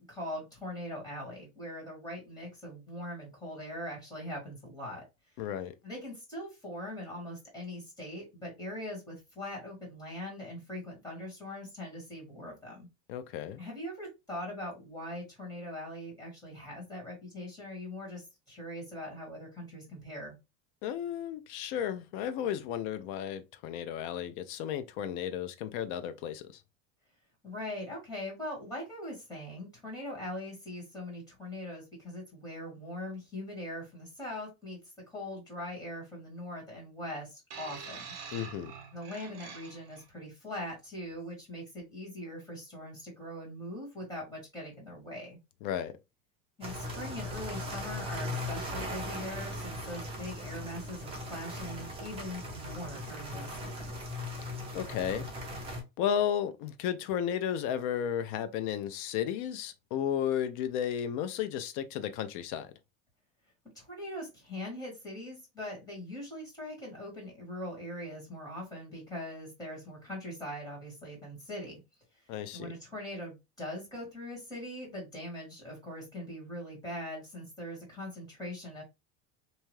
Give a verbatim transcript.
called Tornado Alley, where the right mix of warm and cold air actually happens a lot. Right. They can still form in almost any state, but areas with flat open land and frequent thunderstorms tend to see more of them. Okay. Have you ever thought about why Tornado Alley actually has that reputation? Or are you more just curious about how other countries compare? Um, sure. I've always wondered why Tornado Alley gets so many tornadoes compared to other places. Right. Okay. Well, like I was saying, Tornado Alley sees so many tornadoes because it's where warm, humid air from the south meets the cold, dry air from the north and west often. Mm-hmm. The land in that region is pretty flat too, which makes it easier for storms to grow and move without much getting in their way. Right. And spring and early summer are especially busy there since those big air masses are clashing even more during those seasons. Okay. Well, could tornadoes ever happen in cities, or do they mostly just stick to the countryside? Well, tornadoes can hit cities, but they usually strike in open rural areas more often because there's more countryside, obviously, than city. I And when a see. tornado does go through a city, the damage, of course, can be really bad since there is a concentration of